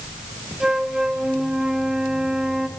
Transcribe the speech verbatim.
(no speech)